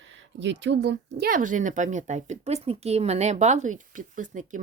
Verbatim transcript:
Ютубу. Я вже не пам'ятаю, підписники мене балують, підписники